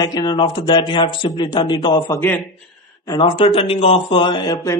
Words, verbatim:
second, and after that you have to simply turn it off again. And after turning off uh, airplane